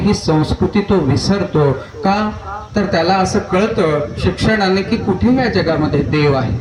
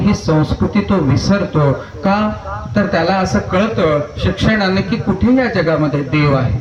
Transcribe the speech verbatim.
ही संस्कृती तो विसरतो का? तर त्याला असं कळतं शिक्षणाने की कुठे या जगामध्ये देव आहे.